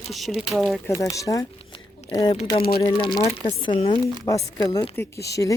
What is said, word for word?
kişilik var arkadaşlar. Ee, bu da Morella markasının baskılı tek kişilik.